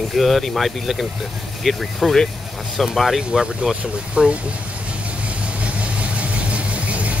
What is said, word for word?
good. He might be looking to get recruited by somebody, whoever doing some recruiting.